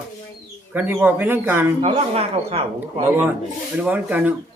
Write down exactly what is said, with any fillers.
กันที่บอกเป็นเรื่องการเอาล่างลาข่าวๆบอกว่าเป็นบอกเรื่องการเนาะ